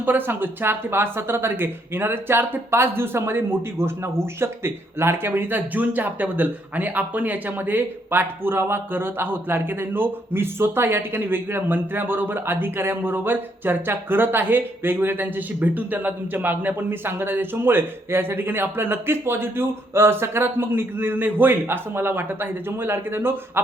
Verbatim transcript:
परत सांगतो चार ते पाच सतरा तारखे येणाऱ्या चार ते पाच दिवसामध्ये मोठी घोषणा होऊ शकते लाडक्या बहिणीचा जूनच्या हप्त्याबद्दल आणि आपण याच्यामध्ये पाठपुरावा करत आहोत. लाडक्या बहिणींनो, मी स्वतः या ठिकाणी वेगवेगळ्या मंत्र्यांबरोबर अधिकाऱ्यांबरोबर चर्चा करत आहे, वेगवेगळ्या त्यांच्याशी भेटून त्यांना तुमच्या मागण्या पण मी सांगत आहे. त्याच्यामुळे या ठिकाणी आपला नक्कीच पॉझिटिव्ह सकारात्मक निर्णय होईल असं मला वाटत आहे. त्याच्यामुळे लाडक्या बहिणींनो